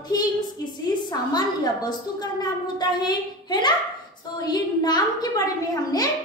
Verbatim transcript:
Things किसी सामान या वस्तु का नाम होता है, है ना। तो ये नाम के बारे में हमने